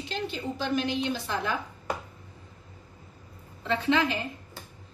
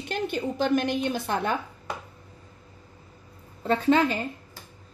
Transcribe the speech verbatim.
chicken के ऊपर मैंने ये मसाला रखना है